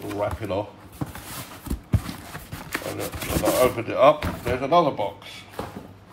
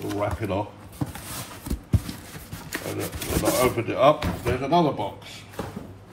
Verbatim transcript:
wrap it off. And when I opened it up, there's another box.